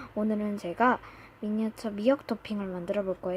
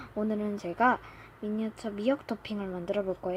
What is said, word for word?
오늘은 제가 미니어처 미역 토핑을 만들어 볼 거예요.